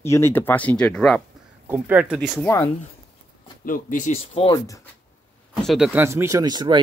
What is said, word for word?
you need the passenger drop. Compared to this one, look, this is Ford. So the transmission is right